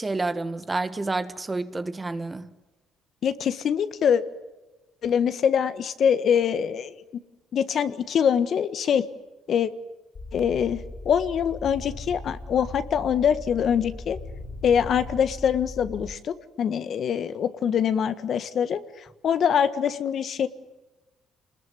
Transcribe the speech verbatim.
şeyle aramızda. Herkes artık soyutladı kendini. Ya, kesinlikle öyle. Mesela, işte, eee, geçen iki yıl önce şey, eee, eee, on yıl önceki a o hatta on dört yıl önceki, eee, arkadaşlarımızla buluştuk. Hani, eee, okul dönemi arkadaşları. Orada arkadaşım bir şey